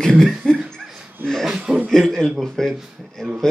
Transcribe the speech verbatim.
No, porque el, el buffet, el buffet